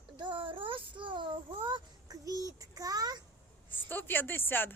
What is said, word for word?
дорослого квітка сто п'ятдесят